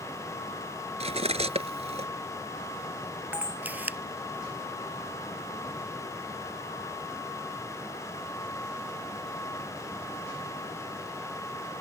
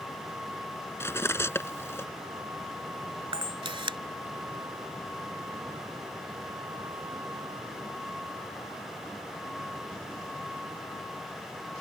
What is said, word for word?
(no speech)